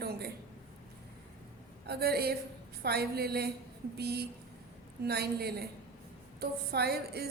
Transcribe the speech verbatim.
होंगे। अगर ए फाइव ले लें, बी नाइन ले लें, तो फाइव इज़